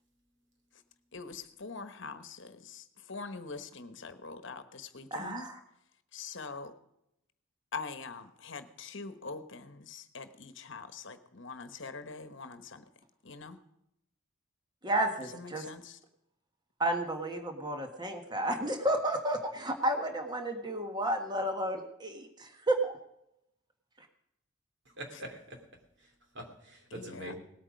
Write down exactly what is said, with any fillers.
It was four houses, four new listings I rolled out this weekend. Uh-huh. So I um, had two opens at each house, like one on Saturday, one on Sunday, you know? Yes, Does that make just sense? Unbelievable to think that. I wouldn't want to do one, let alone eight. That's amazing.